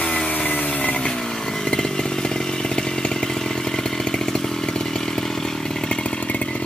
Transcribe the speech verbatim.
(no speech)